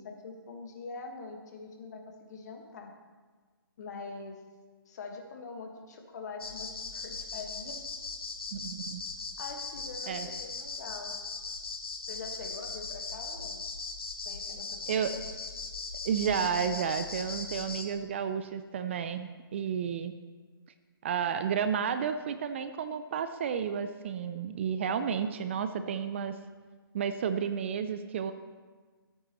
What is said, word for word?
Só que o fondue é à noite, a gente não vai conseguir jantar. Mas só de comer um monte de chocolate, um monte de porcaria, acho que já vai É. ser bem legal. Você já chegou a vir pra cá ou não? Conhecer nossa Eu cultura? já, já, tenho, tenho amigas gaúchas também. E a Gramado eu fui também como passeio, assim. E realmente, nossa, tem umas, umas sobremesas que eu